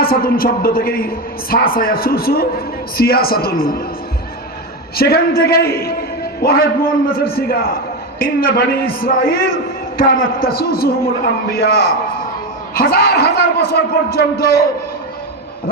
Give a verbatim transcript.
সাতুন শব্দ থেকেই সাসায়া সুসু সিয়াসাতুন, সেখান থেকেই ওয়াহিদ মুআন্নাসের সিগা ইন্না বনি ইসরাঈল কানাত তাসুসুহুমুল আমবিয়া। হাজার হাজার বছর পর্যন্ত